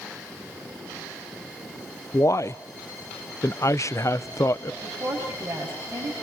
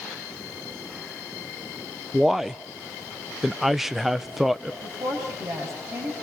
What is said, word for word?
Why? Then I should have thought. Of course, yes.